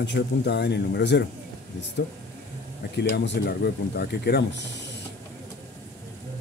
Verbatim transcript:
ancho de puntada en el número cero. Listo. Aquí le damos el largo de puntada que queramos.